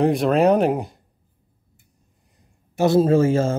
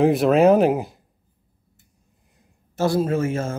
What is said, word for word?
moves around and doesn't really uh,